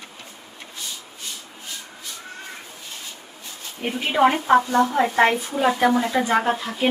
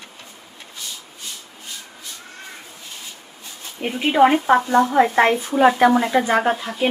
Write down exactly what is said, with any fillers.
এই রুটিটা অনেক পাতলা হয়, তাই ফুলার তেমন একটা জায়গা থাকে